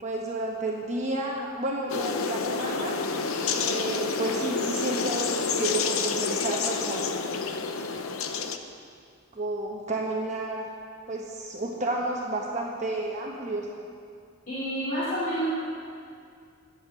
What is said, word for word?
Pues durante el día, bueno, durante la semana, eh, pues sí, siempre quiero compensarlo con, con caminar, pues un tramos bastante amplios. Y más o menos,